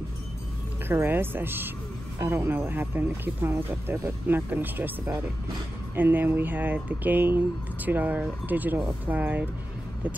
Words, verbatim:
Caress. I, sh I don't know what happened. The coupon was up there, but I'm not going to stress about it. And then we had the game, the two dollar digital applied, the